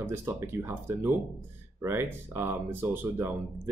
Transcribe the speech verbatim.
of this topic you have to know, right? Um, it's also down